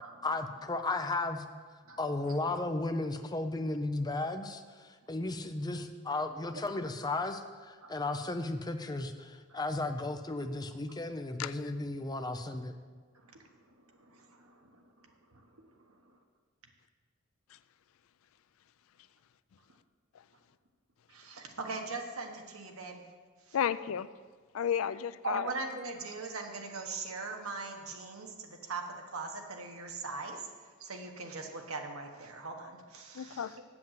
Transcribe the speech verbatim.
I've pro- I have a lot of women's clothing in these bags, and you should just I'll, you'll tell me the size, and I'll send you pictures as I go through it this weekend. And if there's anything you want, I'll send it. Okay, just sent it to you, babe. Thank you. Oh yeah, I just got and what it. I'm going to do is I'm going to go share my jeans to the top of the closet that are your size, so you can just look at them right there. Hold on. Okay.